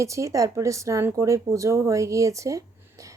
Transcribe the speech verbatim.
তারপরে স্নান করে পুজোও হয়ে গিয়েছে।